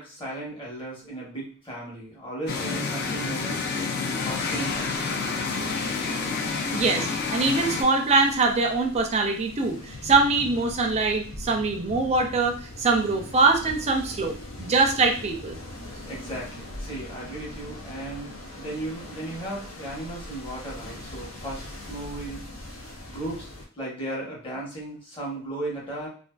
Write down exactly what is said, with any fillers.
silent elders in a big family, always sharing something Yes, and even small plants have their own personality too. Some need more sunlight, some need more water, some grow fast and some slow, just like people. Exactly. See, I agree with you. And then you then you have the animals in water, right? So first move in groups like they are uh, dancing, some glow in the dark,